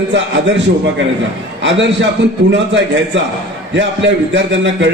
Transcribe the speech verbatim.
आदर्श उभा करायचा. आदर्श आपण कुणाचा घ्यायचा हे आपल्या विद्यार्थ्यांना कळलं.